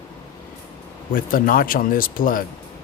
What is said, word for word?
with the notch on this plug.